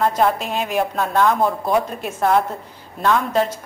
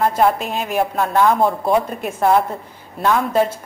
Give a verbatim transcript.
चाहते हैं वे अपना नाम और गोत्र के साथ नाम दर्ज